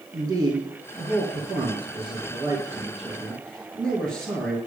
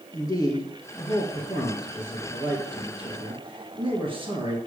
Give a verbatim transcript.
Indeed, the whole performance was a delight to each other, and they were sorry